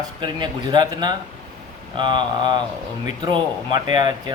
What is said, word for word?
ખાસ કરીને ગુજરાતના મિત્રો માટે આ